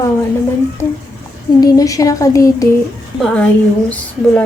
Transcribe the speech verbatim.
Kawawa naman to. Hindi na siya nakadidi. Maayos. Mula